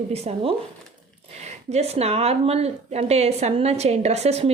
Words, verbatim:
చూపిస్తాను. Just normal అంటే సన్న చైన్ డ్రెస్సెస్